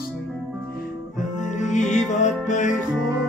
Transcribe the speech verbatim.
Beleef wat by God